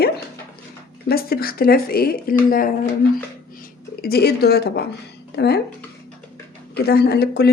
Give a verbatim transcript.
بس باختلاف ايه دقيق الذرة طبعا. تمام كده هنقلب كل